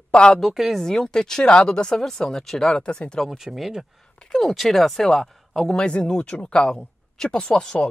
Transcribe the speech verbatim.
flipado que eles iam ter tirado dessa versão, né? Tiraram até a central multimídia. Por que que não tira, sei lá, algo mais inútil no carro? Tipo a sua sogra.